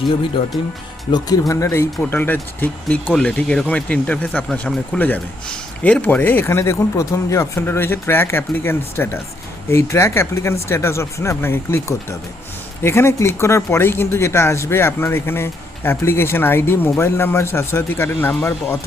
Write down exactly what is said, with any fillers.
Gov dot in লক্ষ্মীর ভাণ্ডার এই পোর্টালটা ঠিক ক্লিক করলে ঠিক এরকম একটি ইন্টারফেস আপনার সামনে খুলে যাবে। এরপরে এখানে দেখুন প্রথম যে অপশানটা রয়েছে ট্র্যাক অ্যাপ্লিক্যান্ট স্ট্যাটাস, এই ট্র্যাক অ্যাপ্লিক্যান্ট স্ট্যাটাস অপশানে আপনাকে ক্লিক করতে হবে। এখানে ক্লিক করার পরেই কিন্তু যেটা আসবে আপনার এখানে application ID, mobile number, Swasthya Sathi কার্ডের নাম্বার